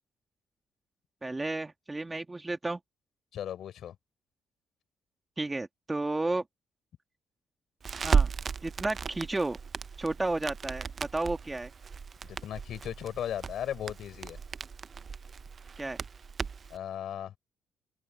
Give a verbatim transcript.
पहले चलिए मैं ही पूछ लेता हूँ। चलो पूछो। ठीक है तो हाँ, जितना खींचो छोटा हो जाता है, बताओ वो क्या है। जितना खींचो छोटा हो जाता है, अरे बहुत इजी है। क्या है? आ,